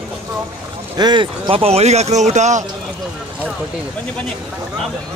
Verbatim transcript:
ಏ ಪಾಪ ವೈಗಾಕ್ರ ಊಟ ಅವ್ರು ಕೊಟ್ಟಿದ್ರು.